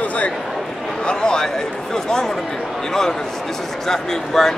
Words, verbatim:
It was like, I don't know, I, I, it feels normal to me, you know, because this is exactly where I